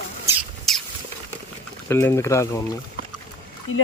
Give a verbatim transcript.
పిల్లలు ఎందుకు రాదు మమ్మీ?